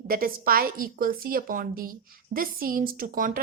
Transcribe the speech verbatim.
that is pi equals C upon D. This seems to contradict